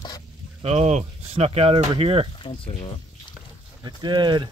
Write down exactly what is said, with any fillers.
Oh, snuck out over here. Don't say that. It did.